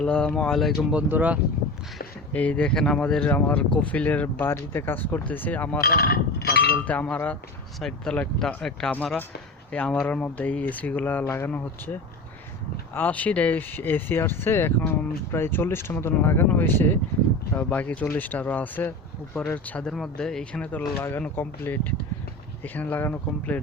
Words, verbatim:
আসসালামু আলাইকুম বন্ধুরা, এই দেখেন আমাদের আমার কফিলের বাড়িতে কাজ করতেছি। আমারা বাড়ি বলতে আমারা সাইডতলা একটা একটা আমারা এই আমারার মধ্যে এই এসিগুলা লাগানো হচ্ছে। আশিটা এসি আসছে, এখন প্রায় চল্লিশটা মতন লাগানো হয়েছে, বাকি চল্লিশটা আরও আছে উপরের ছাদের মধ্যে। এইখানে তো লাগানো কমপ্লিট, এখানে লাগানো কমপ্লিট।